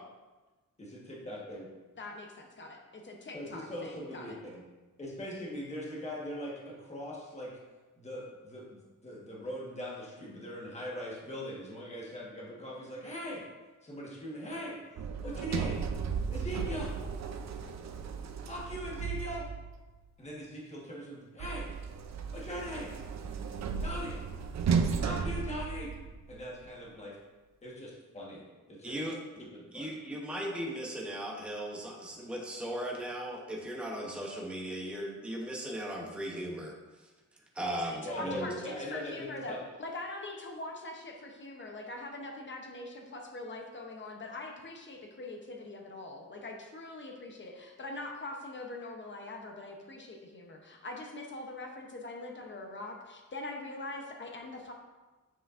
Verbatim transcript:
Is a TikTok thing. That makes sense. Got it. It's a TikTok it's a thing. Got it. Thing. It's basically there's the guy. They're like across like the the the, the road down the street, but they're in high-rise buildings. One guy's got a cup of coffee. He's like, "Hey!" Somebody's screaming, "Hey! What's your name? Ezekiel! Fuck you, Ezekiel!" And then Ezekiel turns to him, "Hey! What's your name? Tony! Fuck you, Tony!" And that's kind of like, it's just funny. It's just you, funny. you, you might be missing out, Hills, with Sora now. If you're not on social media, you're you're missing out on free humor. Um, oh, it's for humor though. Like I don't need to watch that shit for humor. Like I have enough imagination plus real life going on, but I appreciate the creativity of it all. Like I truly appreciate it. But I'm not crossing over, nor will I ever, but I appreciate the humor. I just miss all the references. I lived under a rock. Then I realized I end the fuck